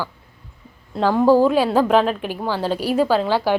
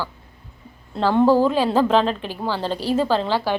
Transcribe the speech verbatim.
நம்ம ஊரில் எந்த பிராண்டட் கிடைக்குமோ அந்தளவுக்கு. இது பாருங்களா,